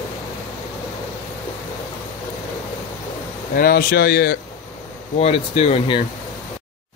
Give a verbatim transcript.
And I'll show you what it's doing here.